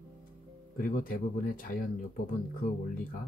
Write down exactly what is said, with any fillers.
그리고 대부분의 자연요법은 그 원리가